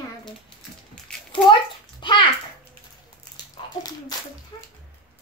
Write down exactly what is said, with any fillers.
Fourth pack.